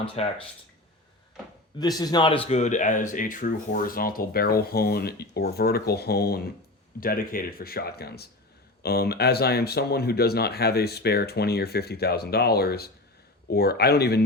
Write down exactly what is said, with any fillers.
context, this is not as good as a true horizontal barrel hone or vertical hone dedicated for shotguns. Um, as I am someone who does not have a spare twenty or fifty thousand dollars, or I don't even